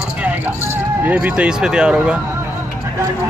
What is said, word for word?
ये भी तेईस पे तैयार होगा।